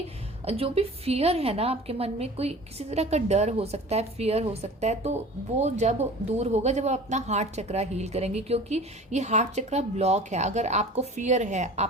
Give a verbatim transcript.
जो भी फियर है ना आपके मन में, कोई किसी तरह का डर हो सकता है, फियर हो सकता है, तो वो जब दूर होगा जब आप अपना हार्ट चक्रा हील करेंगे, क्योंकि ये हार्ट चक्रा ब्लॉक है। अगर आपको फियर है, आप